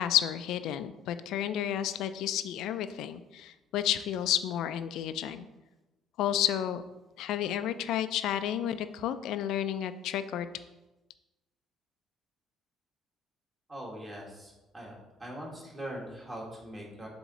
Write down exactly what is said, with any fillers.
or hidden, but current areas let you see everything, which feels more engaging. Also, have you ever tried chatting with a cook and learning a trick or two? Oh yes, I I once learned how to make